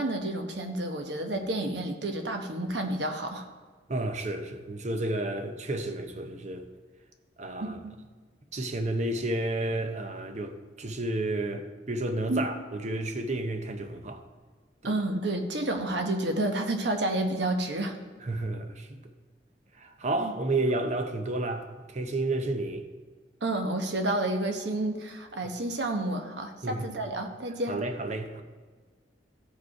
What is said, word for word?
的这种片子，我觉得在电影院里对着大屏幕看比较好。嗯，是是，你说这个确实没错，就是呃，之前的那些呃有就是比如说哪吒，我觉得去电影院看就很好。嗯，对，这种的话就觉得它的票价也比较值。是的。好，我们也聊聊挺多了，开心认识你。嗯，我学到了一个新呃新项目，好，下次再嗯，聊，再见。好嘞，好嘞。